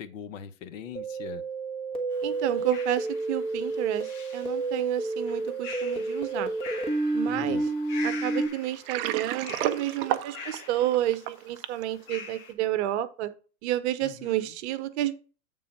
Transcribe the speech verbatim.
pegou uma referência? Então, confesso que o Pinterest eu não tenho assim muito costume de usar, mas acaba que no Instagram eu vejo muitas pessoas, e principalmente daqui da Europa, e eu vejo assim um Uhum. estilo que as